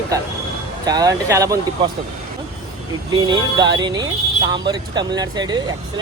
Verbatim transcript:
చాలా అంటే చాలా బాగుంది, తిప్పి వస్తుంది. ఇడ్లీని గారిని సాంబార్ ఇచ్చి తమిళనాడు సైడ్ ఎక్సలెంట్.